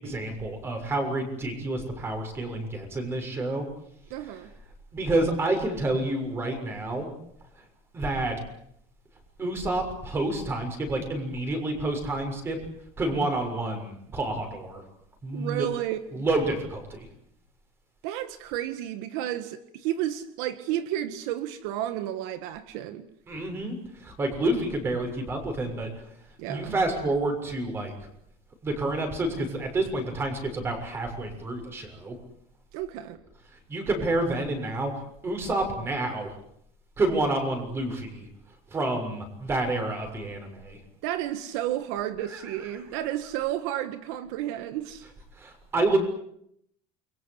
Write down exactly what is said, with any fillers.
example of how ridiculous the power scaling gets in this show. Uh-huh. Because I can tell you right now that Usopp post time skip, like immediately post time skip, could one on one Claw Hador. Really? No, low difficulty. That's crazy because he was like he appeared so strong in the live action. Mm-hmm. Like Luffy could barely keep up with him, but yeah. You fast forward to like the current episodes because at this point the time skip's about halfway through the show. Okay. You compare then and now, Usopp now could one on one Luffy from that era of the anime. That is so hard to see. That is so hard to comprehend. I would